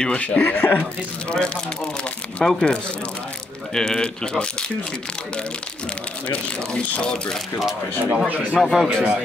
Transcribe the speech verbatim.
Focus. Yeah, it does. It's not focusing.